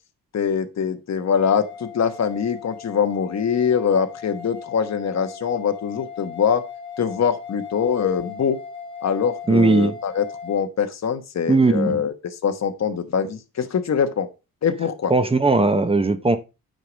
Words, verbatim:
T'es t'es tu voilà, toute la famille, quand tu vas mourir, heu, après deux trois générations, on va toujours te boire te voir plutôt, heu, beau, alors que Oui, paraître beau en personne, c'est, oui, oui. heu, les soixante ans de ta vie. Qu'est-ce que tu réponds et pourquoi? Franchement, heu, je pense